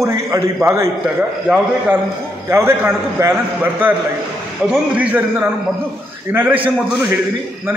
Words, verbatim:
ಅಡಿ ಭಾಗ ಇಟ್ಟಾಗ ಯಾವುದೇ ಕಾರಣಕ್ಕೂ ಯಾವುದೇ ಕಾರಣಕ್ಕೂ ಬ್ಯಾಲೆನ್ಸ್ ಬರ್ತಾ ಇರಲಿಲ್ಲ. ಅದೊಂದು ರೀಸನಿಂದ ನಾನು ಮೊದಲು ಇನಾಗ್ರೇಷನ್ ಮೊದಲು ಹೇಳಿದ್ದೀನಿ.